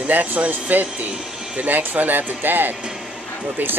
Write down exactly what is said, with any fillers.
The next one's fifty. The next one after that will be